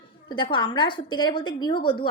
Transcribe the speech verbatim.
তো দেখো আমরা সত্যিকারে বলতে গৃহবধূ,